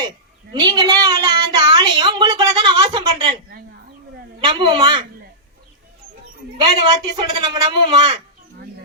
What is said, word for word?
நீங்களே அந்த ஆலயம் உங்களுக்குள்ளதான் நான் வாசம் பண்றேன். நம்புவோமா? வேத வார்த்தை சொல்றதை நம்ம நம்புவோமா?